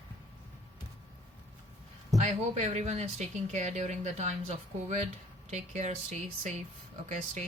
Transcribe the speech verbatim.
I hope everyone is taking care during the times of COVID. Take care, stay safe. Okay, stay